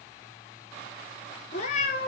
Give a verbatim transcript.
(no speech)